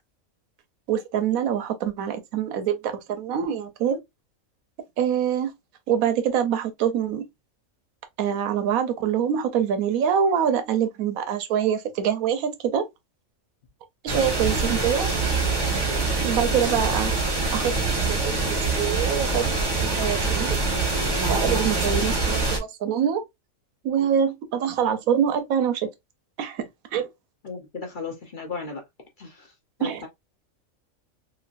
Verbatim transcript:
والسمنة لو هحط معلقة سمنة زبدة أو سمنة أيا كان. آه وبعد كده بحطهم آه على بعض كلهم، احط الفانيليا واقعد اقلبهم بقى شوية في اتجاه واحد كده، شوية كويسين كده. وبعد كده بقى احط الشوية واحط الحواشي، اقلب المكونات كلها جوه الصينية وادخل على الفرن وألف هنا وشفا. كده خلاص احنا جوعنا بقى.